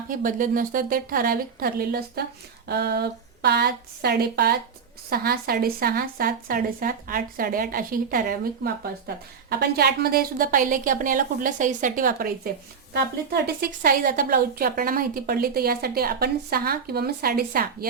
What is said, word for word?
हे बदलत नसतं, ते ठराविक ठरलेलं असतं. पाच, साडेपाच, सहा, साडेसहा, सात, साडेसात, आठ, साडेआठ अशी ही ठराविक मापं असतात. आपण चार्टमध्ये सुद्धा पाहिलं की आपण याला कुठल्या साईजसाठी वापरायचं आहे. तर आपली थर्टी सिक्स साईज आता ब्लाऊजची आपल्याला माहिती पडली, तर यासाठी आपण सहा किंवा मग साडेसहा या